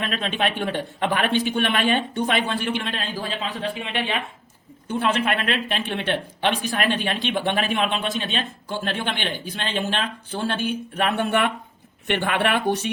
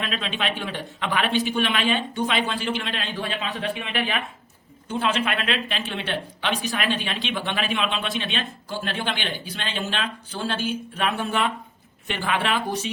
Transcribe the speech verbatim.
पच्चीस किलोमीटर। अब भारत में इसकी कुल लंबाई है दो हज़ार पाँच सौ किलोमीटर यानी दो हज़ार पाँच सौ दस किलोमीटर या दो हज़ार पाँच सौ दस किलोमीटर। अब इसकी सहायक नदी यानी कि गंगा नदी में और कौन कौन सी नदियां नदियों का मेल है, इसमें है यमुना, सोन नदी, रामगंगा, फिर घाघरा, कोसी